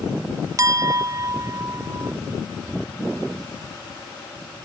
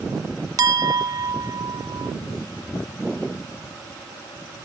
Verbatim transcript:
(no speech)